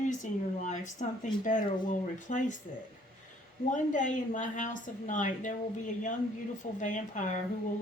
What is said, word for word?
in your life, something better will replace it. One day in my house of night, there will be a young, beautiful vampire who will